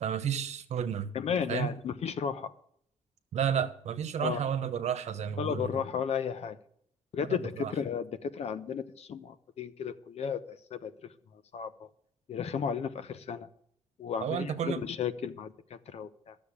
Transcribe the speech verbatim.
فمفيش هدنة. كمان فاهم؟ يعني مفيش راحة. لا لا، مفيش راحة اه، ولا بالراحة زي ما ولا بيقولوا كده. بالراحة ولا أي حاجة. بجد ولا بالراحة. الدكاترة الدكاترة عندنا تحسهم معقدين كده، الكلية تحسها بقت رخمة صعبة، يرخموا علينا في آخر سنة، هو أنت وعمالين يعملوا كل مشاكل مع الدكاترة وبتاع.